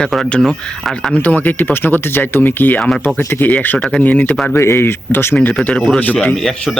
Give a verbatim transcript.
কাজটা করার জন্য। আর আমি তোমাকে একটি প্রশ্ন করতে চাই, তুমি কি আমার পকেট থেকে এই একশো টাকা নিয়ে নিতে পারবে এই দশ মিনিটের ভেতরে পুরো যুক্তি? আমি একশো